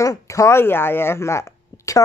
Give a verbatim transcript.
可以啊，也